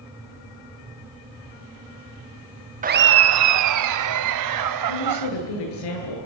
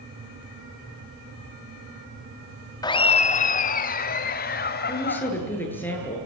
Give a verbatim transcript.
Let me see the good example.